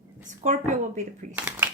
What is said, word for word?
Scorpio will be the priest.